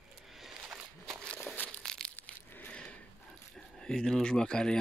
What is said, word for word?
Isto não os vacaria.